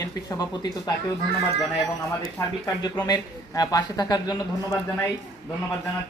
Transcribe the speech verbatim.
বিএনপির সভাপতি, তো তাকেও ধন্যবাদ জানাই এবং আমাদের সার্বিক কার্যক্রমের পাশে থাকার জন্য ধন্যবাদ জানাই ধন্যবাদ জানাচ্ছি।